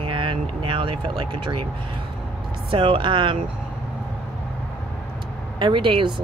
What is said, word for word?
and now they felt like a dream. So um, every day is